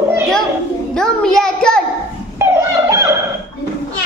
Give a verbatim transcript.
دمية